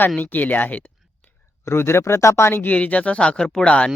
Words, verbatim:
केले आहेत. रुद्रप्रताप आणि गिरिजाचा साखरपुडा